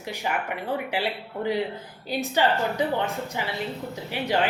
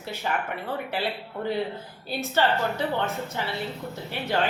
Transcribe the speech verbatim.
Share பண்ணுங்கள். ஒரு டெலக் ஒரு Insta account WhatsApp channel link கொடுத்துருக்கேன், ஜாயின்